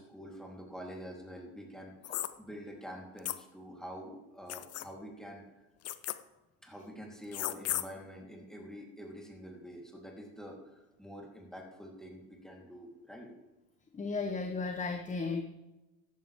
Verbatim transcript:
school, from the college as well. We can build a campaigns to how uh, how we can how we can save our environment in every every single way. So that is the more impactful thing we can do, right? Yeah, yeah, you are right. eh,